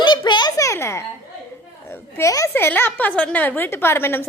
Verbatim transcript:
நீ பேசல பேசல அப்பா சொன்னவர் வீட்டு பாடம் என்ன